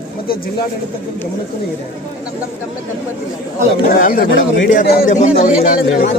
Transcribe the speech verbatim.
ಮತ್ತೆ ಜಿಲ್ಲಾಡಳಿತದ ಗಮನಕ್ಕೂ ಇದೆ. ನಮ್ಮ ನಮ್ಮ ಗಮನಕ್ಕೆ ಬಂದಿಲ್ಲ.